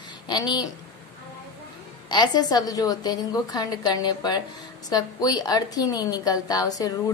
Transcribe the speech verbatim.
यानी ऐसे शब्द जो होते हैं जिनको खंड करने पर उसका कोई अर्थ ही नहीं निकलता, उसे रूढ़